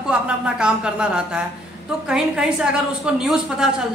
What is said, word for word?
को अपना अपना काम करना रहता है, तो कहीं न कहीं से अगर उसको न्यूज़ पता चल